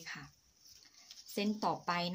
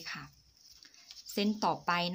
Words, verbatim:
ค่ะเส้นต่อไป